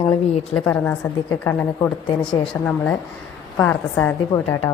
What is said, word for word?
ഞങ്ങൾ വീട്ടിൽ പിറന്നാൾ സദ്യയൊക്കെ കണ്ണന് കൊടുത്തതിന് ശേഷം നമ്മൾ പാർത്ഥസാരഥി പോയിട്ടാട്ടോ